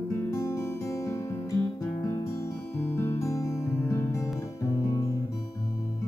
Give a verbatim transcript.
(no speech)